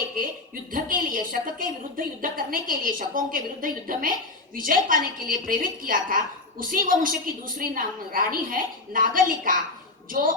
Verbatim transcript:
के युद्ध के लिए, शक के विरुद्ध युद्ध करने के लिए, शकों के विरुद्ध युद्ध में विजय पाने के लिए प्रेरित किया था। उसी वंश की दूसरी नाम रानी है नागलिका, जो